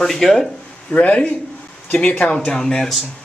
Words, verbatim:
Pretty good? You ready? Give me a countdown, Madison.